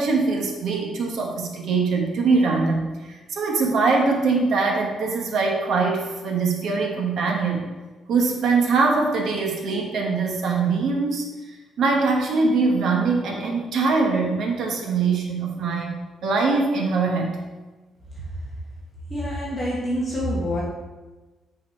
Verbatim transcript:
feels way too sophisticated to be random. So it's wild to think that this is very quiet for this fiery companion who spends half of the day asleep in the sunbeams might actually be running an entire mental simulation of my life in her head. Yeah, and I think so. What